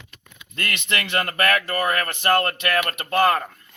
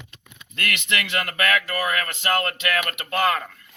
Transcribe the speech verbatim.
These things on the back door have a solid tab at the bottom.